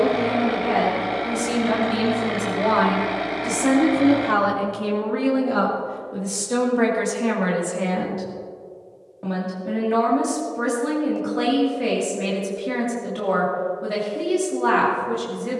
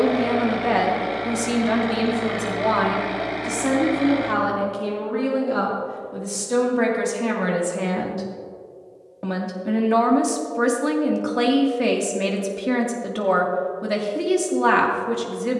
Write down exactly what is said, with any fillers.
lay on the bed and seemed under the influence of wine, descended from the pallet and came reeling up with a stonebreaker's hammer in his hand. An enormous, bristling, and clayey face made its appearance at the door with a hideous laugh which exhibited